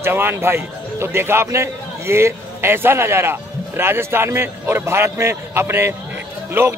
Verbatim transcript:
जवान भाई। तो देखा आपने, ये ऐसा नजारा राजस्थान में और भारत में अपने लोग